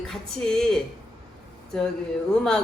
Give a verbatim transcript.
같이 저기 음악